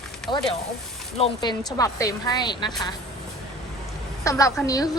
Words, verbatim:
แล้วก็เดี๋ยวลงเป็นฉบับเต็มให้นะคะสำหรับคันนี้